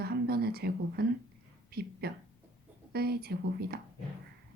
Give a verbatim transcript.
한 변의 제곱은 빗변의 제곱이다.